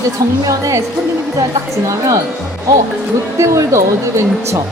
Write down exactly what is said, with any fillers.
근데 정면에 스펀지 피자를 딱 지나면 어? 롯데월드 어드벤처